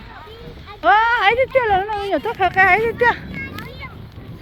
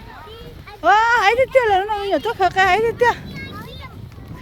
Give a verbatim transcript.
와, 아이들 뛰어, 어떡해, 가이들 뛰어.